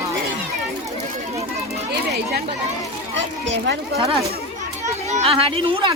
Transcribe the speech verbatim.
સરસ. આ હાડી નું